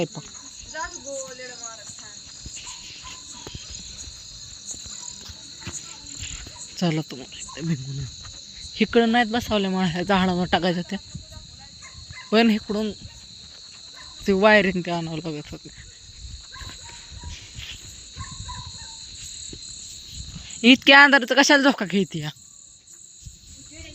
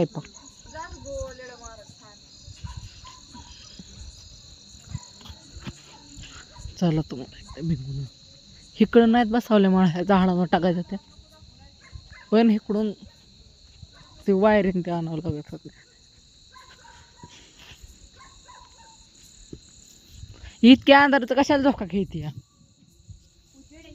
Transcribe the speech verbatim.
Ito. चला तुम्हाला भिंगून इकडं नाहीत बसवले मला झाडांवर टाकायचं त्या पण इकडून ते वायरिंग ते आणावं लागत होते. इतक्या अंधाराचं कशाला धोका घेते या